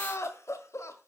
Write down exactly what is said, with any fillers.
(no speech)